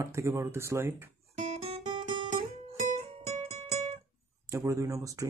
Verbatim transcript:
आठ থেকে বারো তে স্লাইড, তারপরে দুই নম্বর স্ট্রিং,